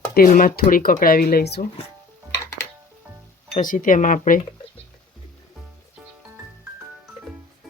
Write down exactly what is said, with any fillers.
તેલમાં થોડી કકડાવી લઈશું. પછી તેમાં આપણે